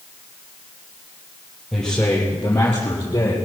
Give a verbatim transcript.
They say, the master is dead.